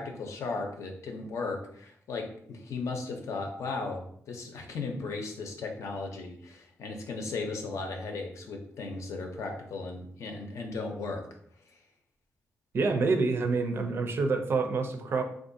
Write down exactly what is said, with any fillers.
practical shark that didn't work, like he must have thought, wow, this I can embrace this technology and it's going to save us a lot of headaches with things that are practical and and, and don't work. Yeah, maybe. I mean, I'm, I'm sure that thought must have cropped